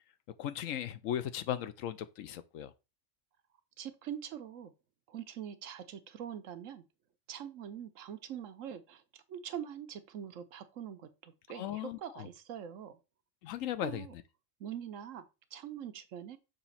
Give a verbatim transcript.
어 곤충이 모여서 집 안으로 들어온 적도 있었고요. 집 근처로 곤충이 자주 들어온다면 창문 방충망을 촘촘한 제품으로 바꾸는 것도 꽤 효과가 어. 있어요. 확인해 봐야 또 되겠네. 문이나 창문 주변에